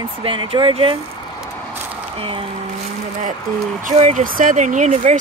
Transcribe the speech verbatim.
In Savannah, Georgia, and I'm at the Georgia Southern University.